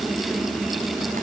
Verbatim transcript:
(no speech)